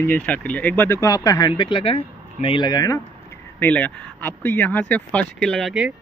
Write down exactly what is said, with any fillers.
Engine start कर लिया। एक बार देखो आपका हैंड ब्रेक लगा है, नहीं लगा है ना, नहीं लगा। आपको यहाँ से फर्स्ट गियर लगा के